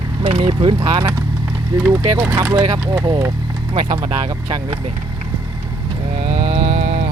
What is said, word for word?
ไม่มีพื้นฐานนะอยู่ๆแกก็ขับเลยครับโอ้โหไม่ธรรมดาครับช่างนิดนี่